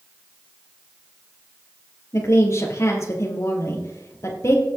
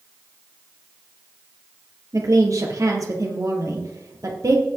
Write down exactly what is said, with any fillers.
McLean shook hands with him warmly, but big